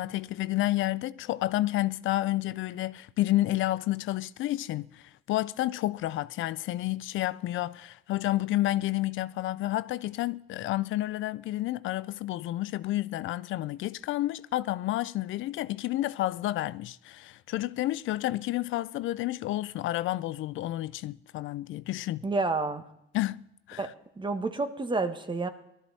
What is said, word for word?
teklif edilen yerde çok adam kendisi daha önce böyle birinin eli altında çalıştığı için bu açıdan çok rahat. Yani seni hiç şey yapmıyor. Hocam bugün ben gelemeyeceğim falan. Ve hatta geçen e, antrenörlerden birinin arabası bozulmuş ve bu yüzden antrenmana geç kalmış. Adam maaşını verirken iki bin de fazla vermiş. Çocuk demiş ki hocam iki bin fazla. Bu da demiş ki olsun arabam bozuldu onun için falan diye. Düşün. Ya, e, bu çok güzel bir şey ya.